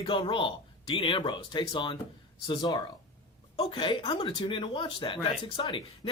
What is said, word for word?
on Raw, Dean Ambrose takes on Cesaro. Okay, I'm going to tune in and watch that. Right. That's exciting. Now,